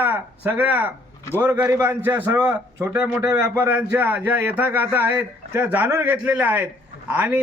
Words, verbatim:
सगळ्या गोरगरिबांच्या सर्व छोट्या मोठ्या व्यापाऱ्यांच्या ज्या यथागाथा आहेत त्या जाणून घेतलेल्या आहेत आणि